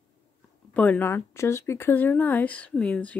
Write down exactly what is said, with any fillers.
But not just because you're nice means